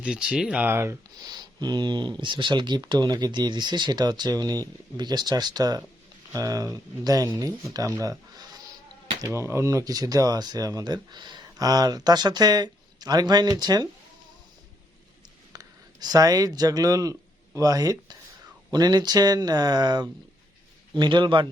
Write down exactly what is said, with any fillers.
দিচ্ছি। আর স্পেশাল গিফটও ওনাকে দিয়ে দিছি, সেটা হচ্ছে উনি বিকাশ চার্জটা দেননি, ওটা আমরা, এবং অন্য কিছু দেওয়া আছে আমাদের। আর তার সাথে আরেক ভাই নিচ্ছেন সাইদ জাগলুল ওয়াহিদ, উনি নিচ্ছেন মিডল বার্থডে